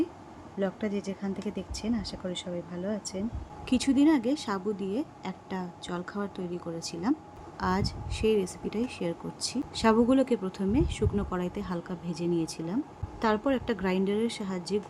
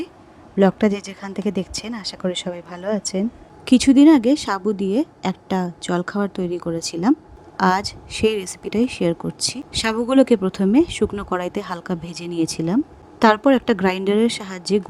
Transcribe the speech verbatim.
ব্লগটা যে যেখান থেকে দেখছেন আশা করি সবাই ভালো আছেন। কিছুদিন আগে সাবু দিয়ে একটা জলখাবার তৈরি করেছিলাম, আজ সেই রেসিপিটাই শেয়ার করছি। সাবুগুলোকে প্রথমে শুকনো কড়াইতে হালকা ভেজে নিয়েছিলাম, তারপর একটা গ্রাইন্ডারের সাহায্যে